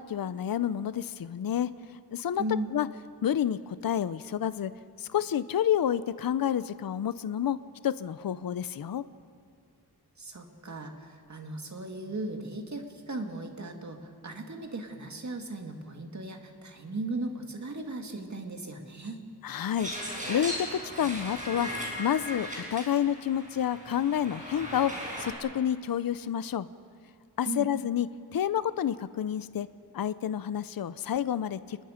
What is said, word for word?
時は悩むものですよね。そんな時は無理に答えを急がず、少し距離を置いて考える時間を持つのも一つの方法ですよ。そっか。あの、そういう冷却期間を置いた後、改めて話し合う際のポイントやタイミングのコツがあれば知りたいんですよね。はい。冷却期間の後は、まずお互いの気持ちや考えの変化を率直に共有しましょう。焦らうん。ずにテーマごとに確認して、相手の話を最後まで聞く